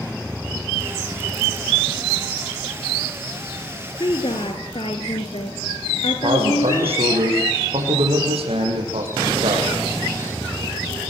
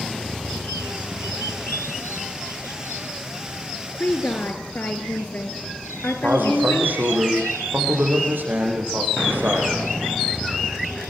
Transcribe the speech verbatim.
Cuidado, pai Viva. Quase cai no choro. Tá podendo descer, eu faço cuidado.